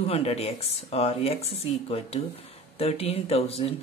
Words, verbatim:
two hundred x, or x is equal to thirteen thousand